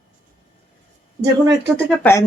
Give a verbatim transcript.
যেকোনো একটা থেকে প্যান